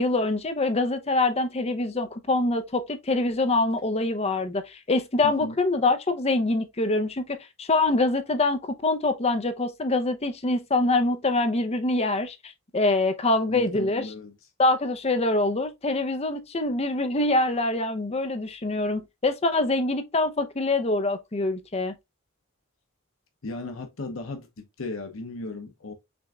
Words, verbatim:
yıl önce böyle gazetelerden televizyon kuponla toplayıp televizyon alma olayı vardı. Hı Eskiden hı. bakıyorum da daha çok zenginlik görüyorum. Çünkü şu an gazeteden kupon toplanacak olsa gazete için insanlar muhtemelen birbirini yer, e, kavga Muhtemelen edilir. evet. Daha kötü şeyler olur. Televizyon için birbirini yerler yani böyle düşünüyorum. Resmen zenginlikten fakirliğe doğru akıyor ülke. Yani hatta daha da dipte ya bilmiyorum. O